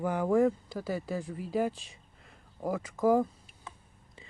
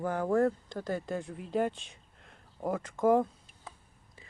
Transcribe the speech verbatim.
Tutaj też widać oczko.